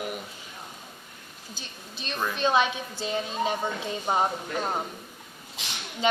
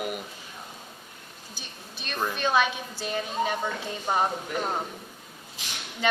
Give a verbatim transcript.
Do, do you feel like if Danny never gave up, um,